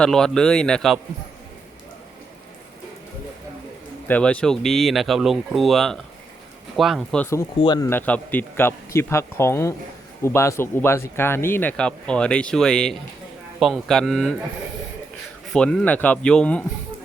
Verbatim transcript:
ตลอดเลยนะครับแต่ว่าโชคดีนะครับโรงครัวกว้างพอสมควรนะครับติดกับที่พักของอุบาสกอุบาสิกานี้นะครับพอได้ช่วยป้องกันฝนนะครับโยม